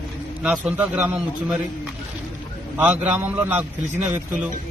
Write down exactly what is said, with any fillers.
నా సొంత గ్రామం ముచ్చిమరి. ఆ గ్రామంలో నాకు తెలిసిన వ్యక్తులు